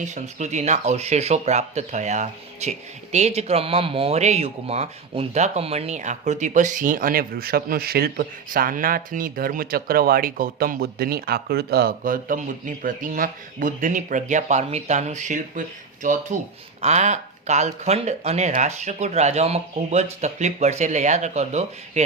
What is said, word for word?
સંસ્કૃતિના અવશેષો પ્રાપ્ત થયા છે. તે જ ક્રમમાં મૌર્ય યુગમાં ઊંધા કમળની આકૃતિ પર સિંહ અને વૃષભનું શિલ્પ, સારનાથની ધર્મચક્રવાળી ગૌતમ બુદ્ધની આકૃતિ ગૌતમ બુદ્ધની પ્રતિમા, બુદ્ધની પ્રજ્ઞા પારમિતાનું શિલ્પ. ચોથું, આ કાલખંડ અને રાષ્ટ્રકૂટ રાજાઓમાં ખૂબ જ તકલીફ પડશે, એટલે યાદ કરી દો કે